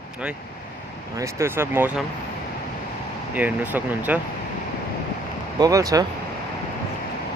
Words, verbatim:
है। यस्तो छ मौसम, यो हेर्नु सक्नुहुन्छ, बबल छ।